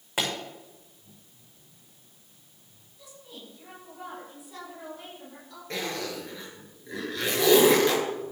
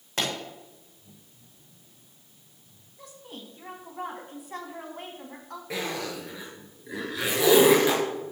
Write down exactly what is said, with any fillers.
That's neat. Your Uncle Robert can sell her away from her own.